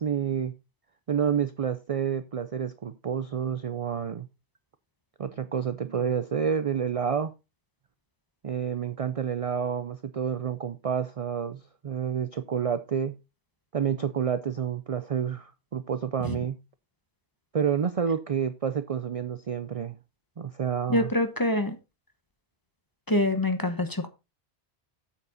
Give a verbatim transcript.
Mi, uno de mis placer- placeres culposos, igual, otra cosa te podría hacer, el helado. Eh, me encanta el helado, más que todo el ron con pasas, eh, de chocolate. También chocolate es un placer culposo para mí, pero no es algo que pase consumiendo siempre. O Yo sea, creo que, que me encanta el chocolate.